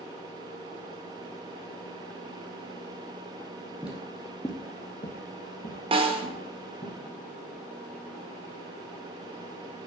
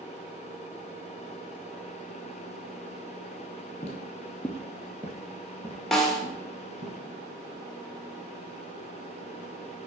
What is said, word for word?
(no speech)